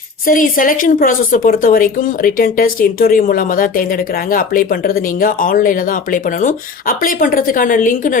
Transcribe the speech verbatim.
சரி, செலக்ஷன் ப்ராசஸை பொறுத்த வரைக்கும் ரிட்டன் டெஸ்ட், இன்டர்வியூ மூலமா தான் தேர்ந்தெடுக்கிறாங்க. அப்ளை பண்றது நீங்க ஆன்லைன்ல தான் அப்ளை பண்ணணும். அப்ளை பண்றதுக்கான லிங்க்